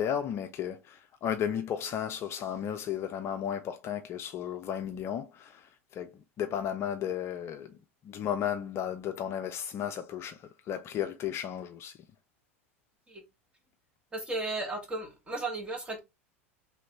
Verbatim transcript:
perdre, mais que un demi pour cent sur cent mille, c'est vraiment moins important que sur vingt millions. Fait que, dépendamment de, du moment de, de ton investissement, ça peut la priorité change aussi. Okay. Parce que, en tout cas, moi j'en ai vu un sur